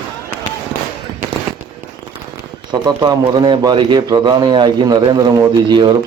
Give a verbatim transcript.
ಸತತ ಮೂರನೇ ಬಾರಿಗೆ ಪ್ರಧಾನಿಯಾಗಿ ನರೇಂದ್ರ ಮೋದಿಜಿಯವರು